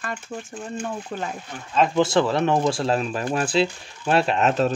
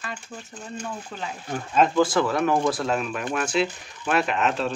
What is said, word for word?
आठ वर्ष भयो नौ को लाग्यो आठ वर्ष होला नौ वर्ष लाग्नु भयो उहाँ चाहिँ उहाँको हातहरु